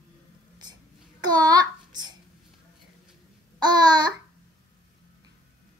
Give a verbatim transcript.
got a